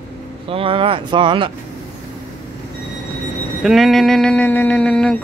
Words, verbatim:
上完了，上完了。